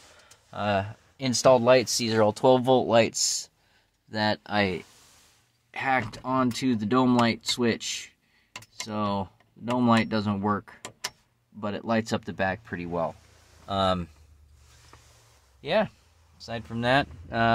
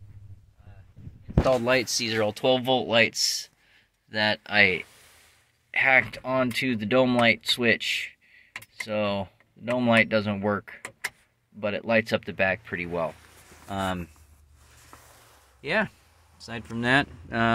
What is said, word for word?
uh, installed lights. These are all twelve volt lights that I hacked onto the dome light switch. So the dome light doesn't work, but it lights up the back pretty well. Um, yeah, aside from that, uh,